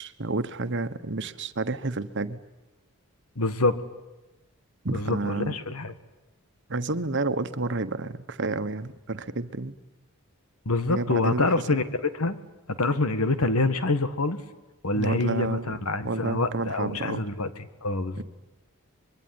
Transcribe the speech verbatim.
أقول حاجة مش صريحة في الحاجة. بالظبط. بالظبط، ملهاش في الحاجة. فأظن إن أنا لو قلت مرة هيبقى كفاية أوي يعني فرخ الدنيا. هي بالظبط، بعدين وهتعرف من حسب. إجابتها. هتعرف من إجابتها اللي هي مش عايزة خالص، ولا هي ولا مثلا عايزة ولا كمان وقت أو مش حبة عايزة أو دلوقتي. اه بالظبط.